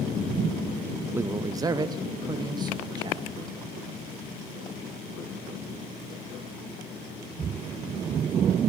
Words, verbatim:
We will reserve it for the ensuing chapter.